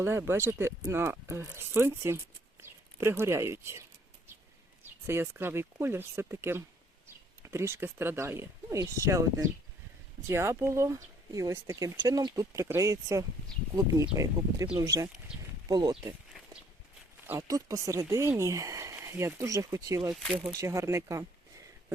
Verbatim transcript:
Але, бачите, на сонці пригоряють. Це яскравий колір все-таки трішки страдає. Ну і ще один діаболо. І ось таким чином тут прикриється клубніка, яку потрібно вже полоти. А тут посередині я дуже хотіла цього чагарника.